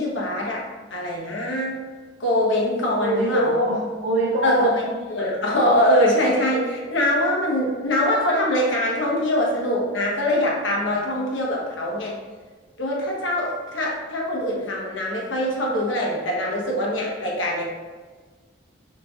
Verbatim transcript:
ชื่อบาสอะอะไรนะโกเว้นกรหรือเปล่าโกเว้นเออโกเว้นเออเออใช่ใช่นะว่ามันนะว่าเขาทำรายการท่องเที่ยวสนุกนะก็เลยอยากตามรอยท่องเที่ยวแบบเขาไงโดยถ้าเจ้าถ้าถ้าคนอื่นทำนะไม่ค่อยชอบดูเท่าไหร่แต่นะรู้สึกว่าเนี่ยรายการเนี่ย